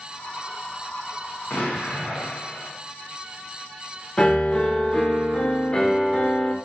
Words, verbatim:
(no speech)